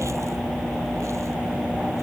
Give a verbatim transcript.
(no speech)